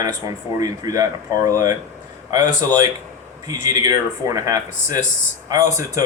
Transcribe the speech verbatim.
minus one forty and threw that in a parlay. I also like P G to get over four and a half assists. I also took